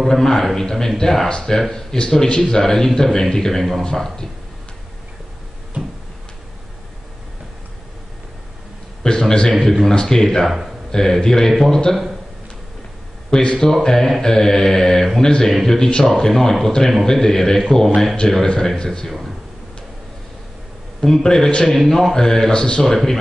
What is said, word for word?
programmare unitamente a Aster e storicizzare gli interventi che vengono fatti. Questo è un esempio di una scheda eh, di report. Questo è eh, un esempio di ciò che noi potremo vedere come georeferenziazione. Un breve cenno, eh, l'assessore prima